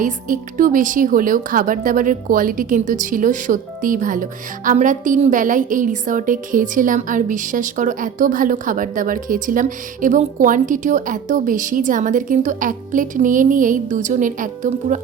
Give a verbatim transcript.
একটু বেশি হলেও খাবার দাবারের কোয়ালিটি কিন্তু ছিল সত্যিই ভালো। আমরা তিন বেলায় এই রিসর্টে খেয়েছিলাম আর বিশ্বাস করো এত ভালো খাবার দাবার খেয়েছিলাম এবং কোয়ান্টিটিও এত বেশি যে আমাদের কিন্তু এক প্লেট নিয়ে নিয়েই দুজনের একদম পুরো